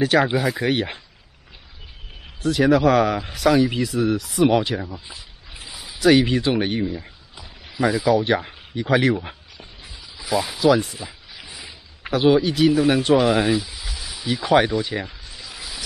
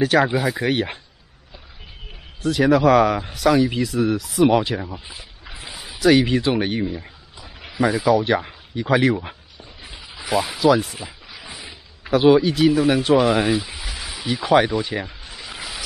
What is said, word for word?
的价格还可以啊。之前的话，上一批是四毛钱哈，这一批种的玉米啊，卖的高价一块六啊，哇，赚死了！他说一斤都能赚一块多钱啊。